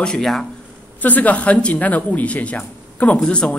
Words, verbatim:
高血压，这是个很简单的物理现象，根本不是生活